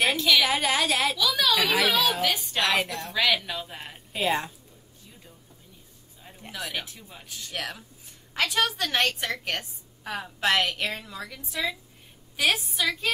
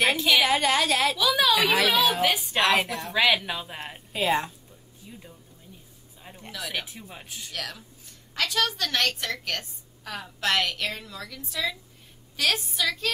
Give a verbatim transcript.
then hit da, da, da. Well, no, you know, know all this stuff with red and all that. Yeah. But you don't know any of this. I don't yeah, know I don't. too much. Yeah. I chose The Night Circus uh, by Erin Morgenstern. This circus